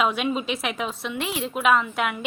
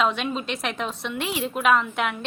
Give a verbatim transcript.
Thousand బుటీస్ అయితే వస్తుంది. ఇది కూడా అంతే అండి.